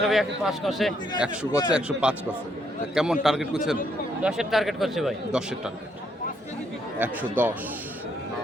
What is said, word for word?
একশো করছে, একশো পাঁচ করছে। কেমন টার্গেট করছেন? দশের টার্গেট করছে ভাই। দশের টার্গেট, একশো দশ।